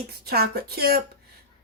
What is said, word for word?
chocolate chip,